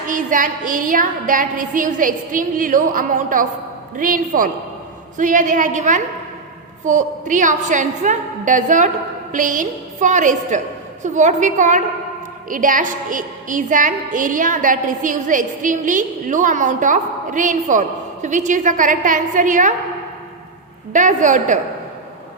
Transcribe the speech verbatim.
is an area that receives extremely low amount of rainfall. So here they have given four, three options: desert, plain, forest. So what we called a dash is an area that receives extremely low amount of rainfall. So which is the correct answer here? Desert.